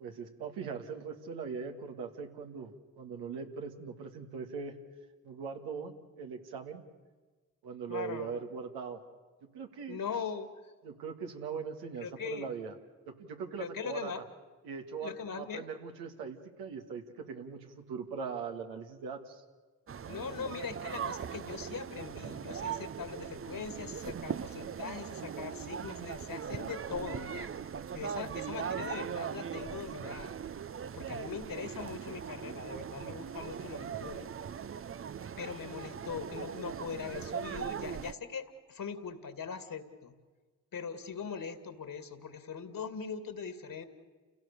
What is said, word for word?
Pues es para fijarse el resto de la vida y acordarse de cuando, cuando no le pres- no presentó ese, no guardó el examen cuando lo debió Claro, haber guardado. Yo creo que, no, yo creo que es una buena creo enseñanza para la que, vida. Yo, yo creo que la creo que sacó lo que más, barata y de hecho va, lo que va a más bien, aprender mucho de estadística y estadística tiene mucho futuro para el análisis de datos. no, no, mira, es que la cosa es que yo sí aprendí, yo sé hacer tablas de frecuencias, sé sacar porcentajes, sé sacar signos, sé, sé hacer de todo ya. Esa, esa materia de verdad la tengo dominada, porque a mí me interesa mucho mi carrera, de verdad me gusta mucho, pero me molestó que no, no poder haber subido, ya, ya sé que fue mi culpa, ya lo acepto, pero sigo molesto por eso, porque fueron dos minutos de diferencia